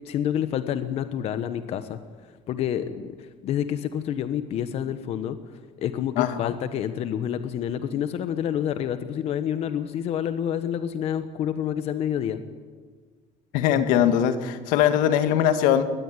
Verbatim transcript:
Siento que le falta luz natural a mi casa, porque desde que se construyó mi pieza en el fondo, es como que Ajá. falta que entre luz en la cocina. En la cocina solamente la luz de arriba, tipo si no hay ni una luz, si se va la luz a veces en la cocina es oscuro por más que sea mediodía. Entiendo, entonces solamente tenés iluminación